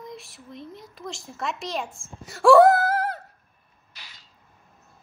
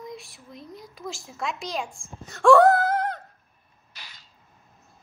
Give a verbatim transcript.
Ну и все, имя точно, капец.